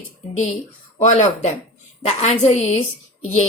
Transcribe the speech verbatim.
D. All of them. The answer is A.